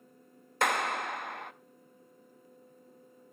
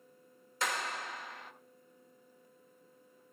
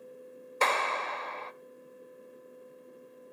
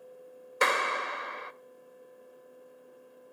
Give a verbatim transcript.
(no speech)